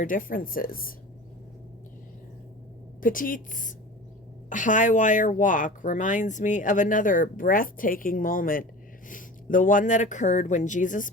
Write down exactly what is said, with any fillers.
differences. Petit's high wire walk reminds me of another breathtaking moment, the one that occurred when Jesus